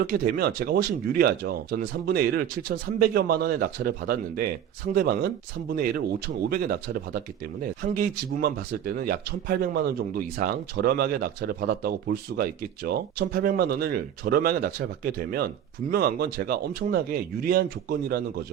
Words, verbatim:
이렇게 되면 제가 훨씬 유리하죠. 저는 삼분의 일을 칠천삼백여만 원의 낙찰을 받았는데 상대방은 삼분의 일을 오천오백에 낙찰을 받았기 때문에 한 개의 지분만 봤을 때는 약 천팔백만 원 정도 이상 저렴하게 낙찰을 받았다고 볼 수가 있겠죠. 천팔백만 원을 저렴하게 낙찰을 받게 되면 분명한 건 제가 엄청나게 유리한 조건이라는 거죠.